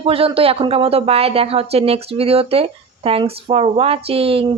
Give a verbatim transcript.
পর্যন্ত এখনকার মতো বাই, দেখা হচ্ছে নেক্সট ভিডিওতে। Thanks for watching.